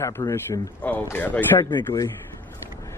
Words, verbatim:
have permission. Oh, okay. I thought you Technically.